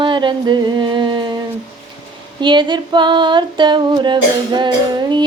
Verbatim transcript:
மறந்து எதிர்பார்த்த உறவுகள்